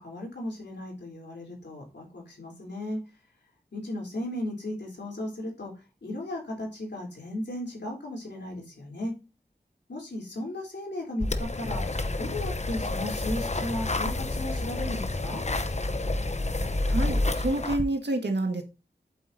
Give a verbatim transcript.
変わるかもしれないと言われるとワクワクしますね。未知の生命について想像すると、色や形が全然違うかもしれないですよね。もしそんな生命が見つかったら、どうやってその性質や生活を調べるんですか？はい、その点についてなんです